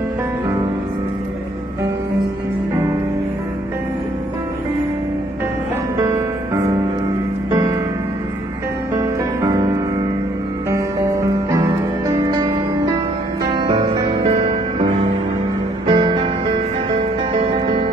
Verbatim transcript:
(no speech)